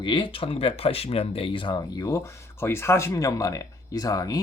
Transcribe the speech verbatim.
여기 천구백팔십 년대 이 상황 이후 거의 사십 년 만에 이 상황이